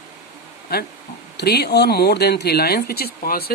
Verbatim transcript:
and three or more than three lines which is passes